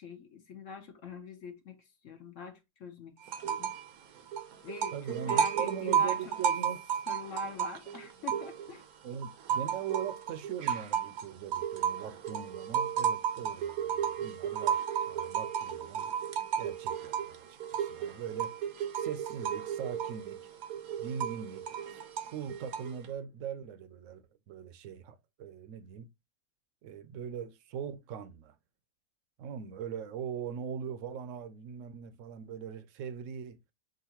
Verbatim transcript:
şey seni daha çok analiz etmek istiyorum. Daha çok çözmek istiyorum. Ve Tabii çok yani merak ettiğim daha çok sorular var. Evet, genel olarak taşıyorum yani bu özelliklerini baktığım zaman. Evet, doğru. Bunlar var. Yani baktığım zaman gerçekten açıkçası. Yani böyle sessizlik, sakinlik, dinginlik, cool takılma der, derler ya böyle, böyle şey, e, ne diyeyim, e, böyle soğukkanlı. Tamam mı? Öyle o ne oluyor falan abi bilmem ne falan böyle fevri